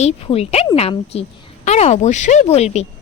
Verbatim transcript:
এই ফুলটার নাম কি, আর অবশ্যই বলবে।